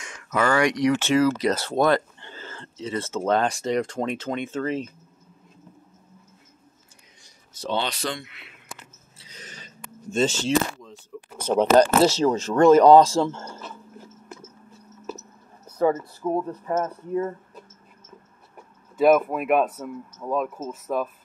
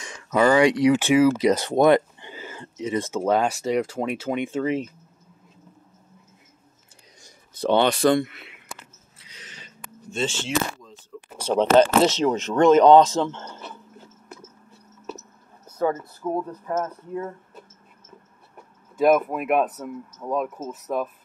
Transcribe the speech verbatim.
Alright, YouTube, guess what? It is the last day of twenty twenty-three. It's awesome. This year was, oh, sorry about that. This year was really awesome. Started school this past year. Definitely got some, a lot of cool stuff